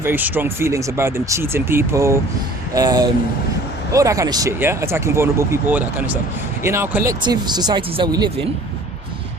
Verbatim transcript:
very strong feelings about them cheating people, um, all that kind of shit, yeah? Attacking vulnerable people, all that kind of stuff. In our collective societies that we live in,